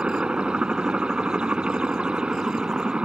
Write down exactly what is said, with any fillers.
(no speech)